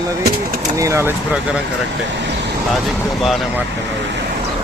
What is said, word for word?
నీ నాలెడ్జ్ ప్రకారం కరెక్టే, లాజిక్ బాగానే మాట్లాడినావు.